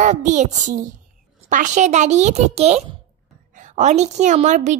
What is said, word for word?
দিয়েছি। পাশে দাঁড়িয়ে থেকে অনেকে আমার ভিডিও